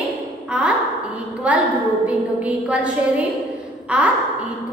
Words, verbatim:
or equal grouping. Okay, equal sharing or equal